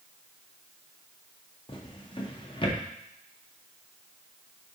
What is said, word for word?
(no speech)